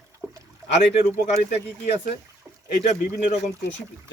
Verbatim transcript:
আর এটার উপকারিতা কি কি আছে? এটা বিভিন্ন রকম চষি